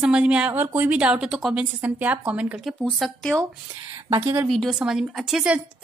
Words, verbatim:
समझ में आया। और कोई भी डाउट है तो कमेंट सेक्शन पे आप कमेंट करके पूछ सकते हो। बाकी अगर वीडियो समझ में अच्छे से